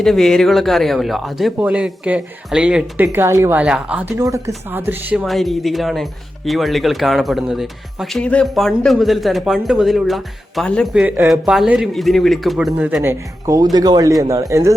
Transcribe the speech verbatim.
ഇതിൻ്റെ വേരുകളൊക്കെ അറിയാമല്ലോ, അതേപോലെയൊക്കെ അല്ലെങ്കിൽ എട്ടുകാലി വല അതിനോടൊക്കെ സാദൃശ്യമായ രീതിയിലാണ് ഈ വള്ളികൾ കാണപ്പെടുന്നത്. പക്ഷേ ഇത് പണ്ട് മുതൽ തന്നെ പണ്ട് മുതലുള്ള പല പലരും ഇതിന് വിളിക്കപ്പെടുന്നത് തന്നെ കൗതുകവള്ളി എന്നാണ്. എന്ത്